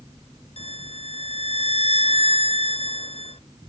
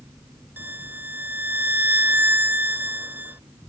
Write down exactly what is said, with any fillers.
(no speech)